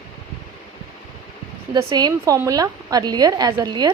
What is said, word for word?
the same formula earlier as earlier.